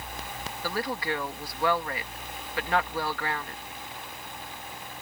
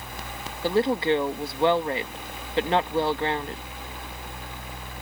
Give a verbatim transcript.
The little girl was well read, but not well grounded.